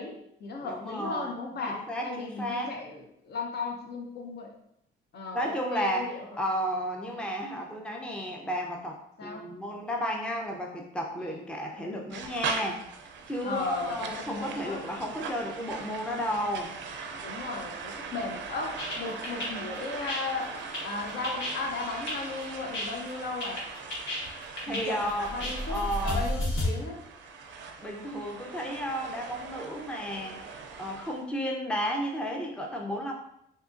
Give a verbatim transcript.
thì nó hợp lý hơn mũ phạt. Xác, chính xác. Chạy lon ton xuyên cung vậy. Ờ, nói chung là ờ, nhưng mà hả, tôi nói nè, bà mà tập Sao? môn đá banh á là bà phải tập luyện cả thể lực nữa nha, chứ ờ. không có thể lực là không có chơi được cái bộ môn đó đâu. Đúng rồi, bền ốc một một mỗi giao đá bóng bao nhiêu bao nhiêu lâu rồi? Thì ờ, ờ, bình thường tôi thấy đá bóng nữ mà ờ, không chuyên đá như thế thì cỡ tầm bốn mươi lăm